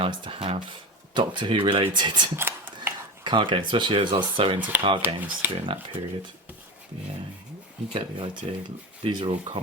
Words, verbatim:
Nice to have Doctor Who related card games, especially as I was so into card games during that period. Yeah, you get the idea. These are all common.